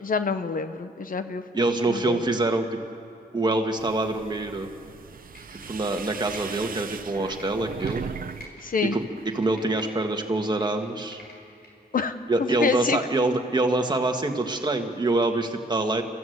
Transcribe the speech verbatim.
Já não me lembro, já vi o filme. E eles no filme fizeram, tipo, o Elvis estava a dormir tipo, na, na casa dele, que era tipo um hostel, aquilo. Sim. E, com, e como ele tinha as pernas com os arames, ele, ele, dança, ele, ele dançava assim, todo estranho. E o Elvis tipo, estava lá